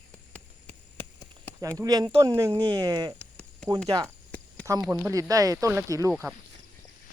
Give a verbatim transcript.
อย่างทุเรียนต้นหนึ่งนี่คุณจะทำผลผลิตได้ต้นละกี่ลูกครับ